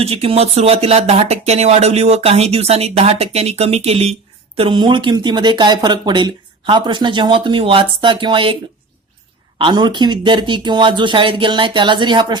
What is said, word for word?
वस्तूची किंमत सुरुवातीला दहा टक्क्यांनी वाढवली व काही दिवसांनी दहा टक्क्यांनी कमी केली तर मूळ किमतीमध्ये काय फरक पडेल? हा प्रश्न जेव्हा तुम्ही वाचता किंवा एक अनोळखी विद्यार्थी किंवा जो शाळेत गेला नाही त्याला जरी हा प्रश्न